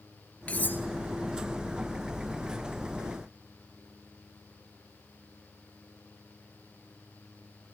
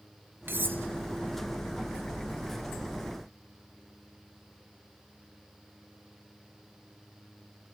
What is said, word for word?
(no speech)